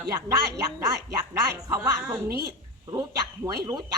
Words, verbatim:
อยากได้อยากได้อยากได้เขาว่าตรงนี้รู้จักหวยรู้จัก